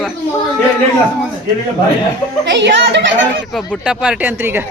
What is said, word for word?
ಭುಟ್ಟ party ಅಂತ್ರೀಗ